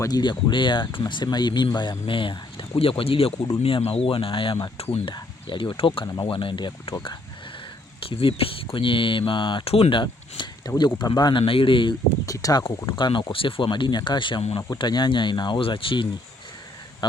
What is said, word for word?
kwa ajili ya kulea, tunasema hii mimba ya mmea itakuja kwa ajili ya kuhudumia maua na haya matunda yaliyotoka na maua yanayoendelea kutoka. Kivipi? Kwenye matunda itakuja kupambana na ile kitako kutokana na ukosefu wa madini ya calcium. Unakuta nyanya inaoza chini